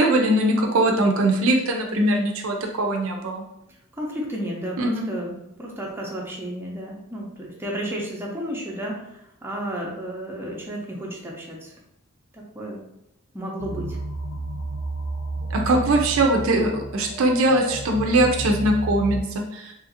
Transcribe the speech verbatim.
но никакого там конфликта, например, ничего такого не было? Конфликта нет, да, Мгм. просто, просто отказ в общении, да. Ну, то есть ты обращаешься за помощью, да, а э, человек не хочет общаться. Такое могло быть. А как вообще вот, э, что делать, чтобы легче знакомиться?